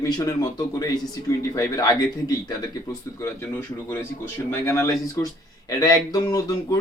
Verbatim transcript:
মিশনের মতো করে এইচএসসি টোয়েন্টি ফাইভ এর আগে থেকেই তাদেরকে প্রস্তুত করার জন্য শুরু করেছি কোশ্চেন ব্যাংক অ্যানালাইসিস কোর্স। এটা একদম নতুন কোর্স।